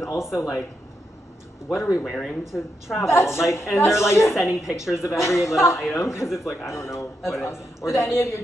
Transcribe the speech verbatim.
And also, like, what are we wearing to travel? That's, like, and they're like true. sending pictures of every little item because it's like, I don't know. That's what awesome. It, or Did any of your